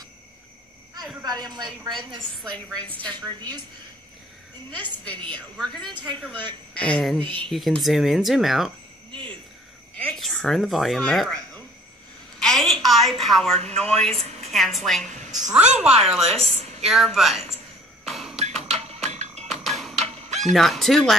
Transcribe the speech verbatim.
Hi everybody, I'm Lady Bread and this is Lady Bread's Tech Reviews. In this video, we're going to take a look at and the you can zoom in, zoom out, new turn the volume up, A I-powered noise canceling true wireless earbuds. Not too loud.